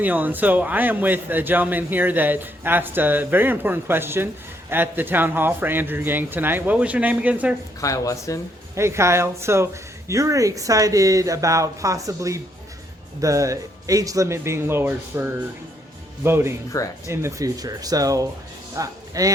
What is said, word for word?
And so I am with a gentleman here that asked a very important question at the town hall for Andrew Yang tonight. What was your name again, sir? Kyle Weston. Hey, Kyle. So you're excited about possibly the age limit being lowered for voting. Correct. In the future. So, uh, and